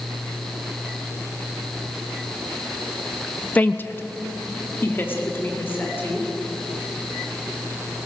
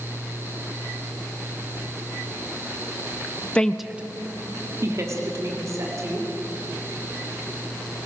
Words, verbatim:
Fainted, he hissed between his set teeth.